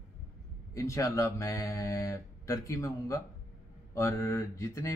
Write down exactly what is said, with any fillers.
इंशाल्लाह मैं टर्की में हूँगा और जितने